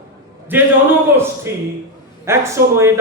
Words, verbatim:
যে জনগোষ্ঠী এক সময়